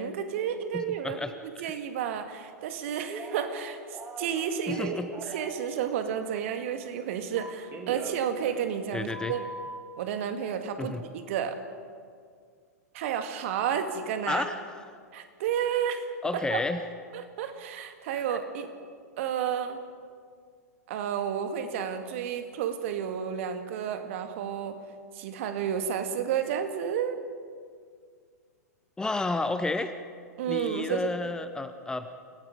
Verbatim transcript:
感觉应该没有人不介意吧，但是介意是一回现实生活中怎样又是一回事。而且我可以跟你讲，就是对对对，我的男朋友他不止嗯哼，一个，他有好几个男，啊对呀、，OK，他有一呃呃，我会讲最 close 的有两个，然后其他的有三四个这样子。哇，OK，嗯，你是不是？的呃呃